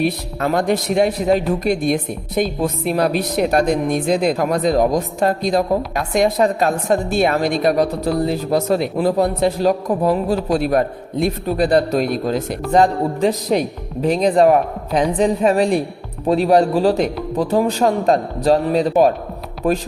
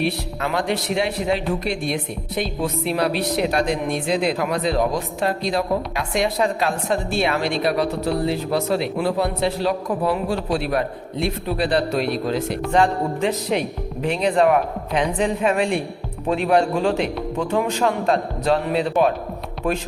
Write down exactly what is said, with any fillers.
আমাদের শিরায় শিরায় ঢুকে দিয়েছে। সেই পশ্চিমা বিশ্বে তাদের নিজেদের সমাজের অবস্থা কি রকম? কাছে আসার কালচার দিয়ে আমেরিকা গত চল্লিশ বছরে উনপঞ্চাশ লক্ষ ভঙ্গুর পরিবার লিভ টুগেদার তৈরি করেছে, যার উদ্দেশ্যেই ভেঙে যাওয়া ফ্যাঞ্জেল ফ্যামিলি পরিবারগুলোতে প্রথম সন্তান জন্মের পর